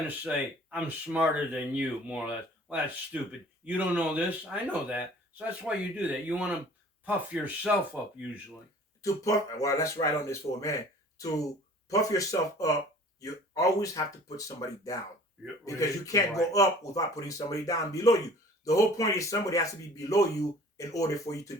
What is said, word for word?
and say, I'm smarter than you, more or less. Well, that's stupid. You don't know this? I know that. So that's why you do that. You want to puff yourself up, usually. To puff, well, let's write on this for a man. To puff yourself up, you always have to put somebody down. Yeah, because you can't right. go up without putting somebody down below you. The whole point is somebody has to be below you in order for you to